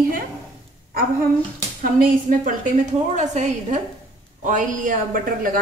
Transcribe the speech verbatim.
है। अब हम हमने इसमें पलटे में थोड़ा सा इधर ऑयल या बटर लगा